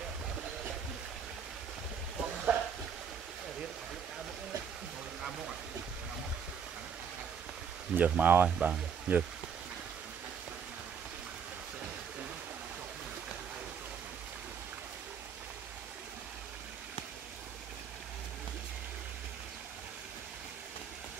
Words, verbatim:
Giờ mau rồi bà giờ